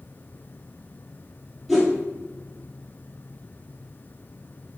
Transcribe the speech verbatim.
(no speech)